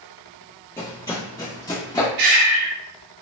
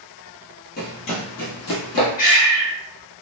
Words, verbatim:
(no speech)